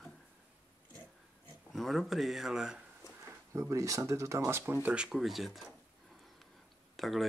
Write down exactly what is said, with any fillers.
No dobrý, hele. Dobrý, snad je to tam aspoň trošku vidět. Takhle